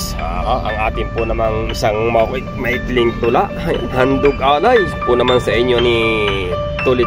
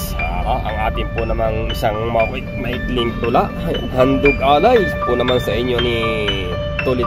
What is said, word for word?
uh, ang ating po namang isang maitling tula, handog alay po naman sa inyo ni Tulit